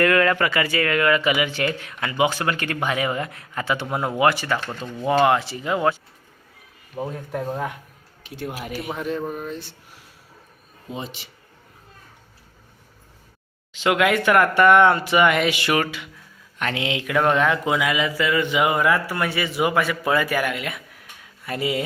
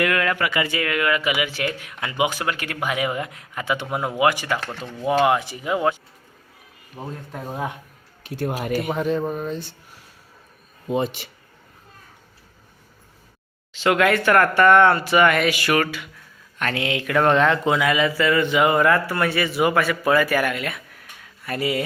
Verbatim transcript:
वेगवेगळ्या प्रकारचे वेगवेगळ्या कलरचे आहेत आणि बॉक्स पण किती भारी आहे बघा. आता तुम्हाला वॉच दाखवतो. वॉच का वॉच बघू शकताय बघा किती भारी आहे. भारी आहे बघा गाईस वॉच. सो गाईज तर आता आमचं आहे शूट आणि इकडे बघा कोणाला तर जोरात म्हणजे झोप असे पळत यायला लागल्या आणि